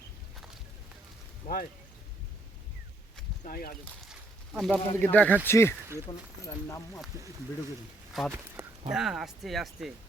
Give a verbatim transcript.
আমরা আপনাদেরকে দেখাচ্ছি পাট আস্তে আস্তে